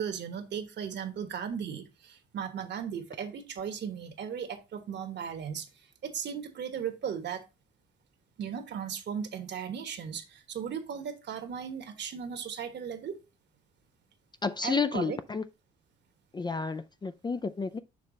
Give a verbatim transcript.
Because, you know, take for example Gandhi, Mahatma Gandhi, for every choice he made, every act of non-violence, it seemed to create a ripple that, you know, transformed entire nations. So would you call that karma in action on a societal level? I would call Absolutely. it. And yeah, absolutely, definitely.